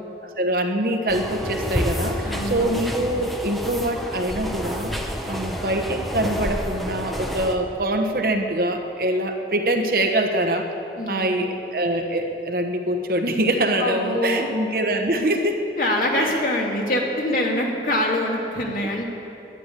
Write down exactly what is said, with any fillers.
అసలు అన్నీ కలిపొచ్చేస్తాయి గదా! సో, మీరు ఇంట్రోవర్ట్ అయినా కూడా హ్మ్, బయటికి కనపడకుండా ఒక కాన్ఫిడెంట్‌గా ఎలా ప్రిటెండ్ చేయగలుగుతారా? హ్మ్. హాయ్ ఆహ్, ఎ రండి కూర్చోండి అనడము అబ్బో! ఇంకేదన్నా? చాలా కష్టమండి. చెప్తుంటేనే నాకు కాళ్ళు వణుకుతున్నాయి. అన్